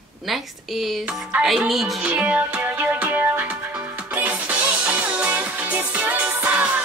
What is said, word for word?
Next is I Need You.